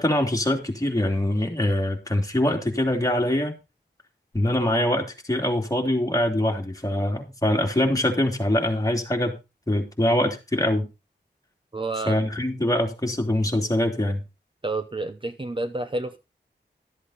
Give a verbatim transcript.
انا مسلسلات كتير يعني آه، كان في وقت كده جه عليا ان انا معايا وقت كتير قوي فاضي وقاعد لوحدي ف... فالافلام مش هتنفع، لا انا عايز حاجه ت- تضيع وقت كتير قوي. هو فدخلت بقى في قصه المسلسلات يعني. بريكنج باد بقى حلو.